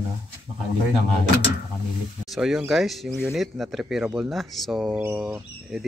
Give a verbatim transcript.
No, makalip okay. na nga lang, makamilip na. So yun guys, yung unit na repairable na. So